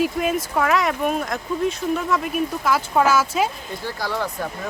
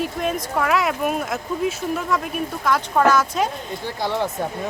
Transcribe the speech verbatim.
Sequence করা এবং খুবই সুন্দরভাবে কিন্তু কাজ করা আছে। এটার কালার আছে আপনারা